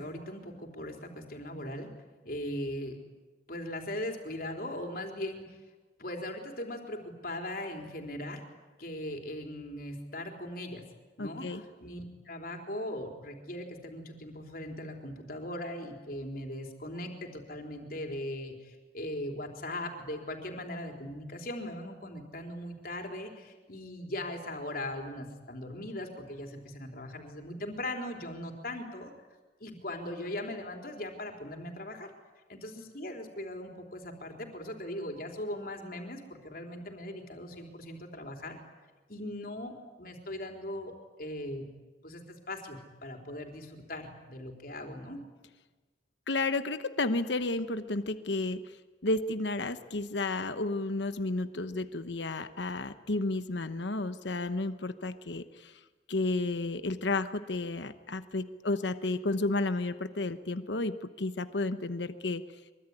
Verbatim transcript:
ahorita un poco por esta cuestión laboral, eh, pues las he descuidado, o más bien, pues ahorita estoy más preocupada en generar que en estar con ellas, ¿no? Okey. Mi trabajo requiere que esté mucho tiempo frente a la computadora y que me desconecte totalmente de eh, WhatsApp, de cualquier manera de comunicación. Me vengo conectando muy tarde y ya es ahora, algunas están dormidas porque ellas empiezan a trabajar desde muy temprano, yo no tanto. Y cuando yo ya me levanto es ya para ponerme a trabajar. Entonces sí he descuidado un poco esa parte, por eso te digo, ya subo más memes porque realmente me he dedicado cien por ciento a trabajar y no me estoy dando eh, pues este espacio para poder disfrutar de lo que hago, ¿no? Claro, creo que también sería importante que destinaras quizá unos minutos de tu día a ti misma, ¿no? O sea, no importa que que el trabajo te afec o sea, te consuma la mayor parte del tiempo y, pues, quizá puedo entender que